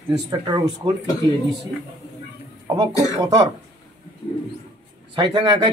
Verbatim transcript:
Inspector of School P T A D C. About cook author. Saitanga